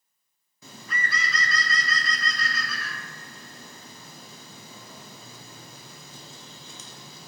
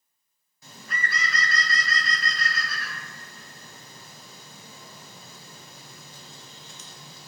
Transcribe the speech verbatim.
(no speech)